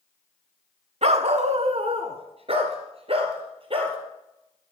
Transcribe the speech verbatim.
(no speech)